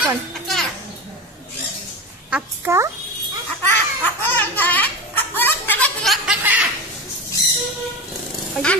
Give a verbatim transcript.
అక్క అయ్యో